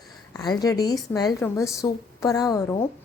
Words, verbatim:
Already smell ரொம்ப சூப்பராக வரும்.